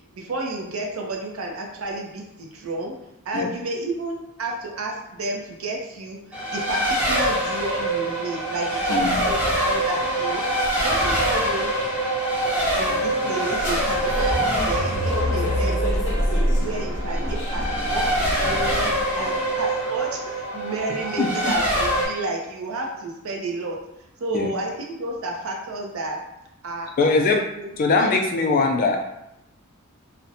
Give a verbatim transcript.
Before you get somebody who can actually beat the drum, and yeah. you may even have to ask them to get you the particular drum you need, like the particular drum that to spend a lot. So yeah. I think those are factors that are. So is it? So that makes me wonder.